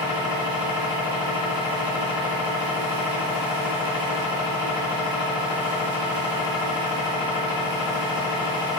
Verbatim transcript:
(no speech)